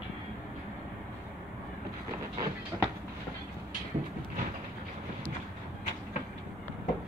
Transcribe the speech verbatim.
(no speech)